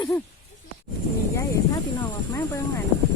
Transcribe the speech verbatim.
นี่ยายเอ๋พาพี่น้องออกมาเบิ่งอัน